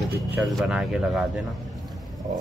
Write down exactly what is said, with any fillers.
Pictures बना के लगा देना।